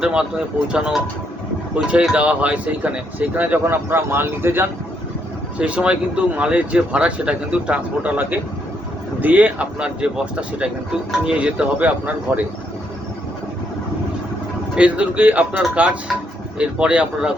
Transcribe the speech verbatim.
মাধ্যমে পৌঁছানো পৌঁছাই দেওয়া হয় সেইখানে সেইখানে যখন আপনারা মাল নিতে যান সেই সময় কিন্তু মালের যে ভাড়া সেটা কিন্তু ট্রান্সপোর্টওয়ালাকে দিয়ে আপনার যে বস্তা সেটা কিন্তু নিয়ে যেতে হবে আপনার ঘরে। এতটুকুই আপনার কাজ। এরপরে আপনারা